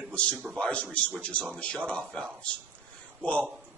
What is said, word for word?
with supervisory switches on the shutoff valves. Well,